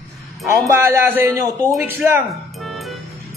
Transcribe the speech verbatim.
Akong bahala sa inyo. Two weeks lang.